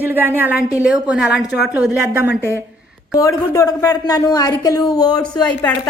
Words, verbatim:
కానీ అలాంటివి లేవు, పోనీ అలాంటి చోట్ల వదిలేద్దామంటే కోడిగుడ్డు ఉడకపెడుతున్నాను, అరికెలు ఓట్స్ అవి పెడతా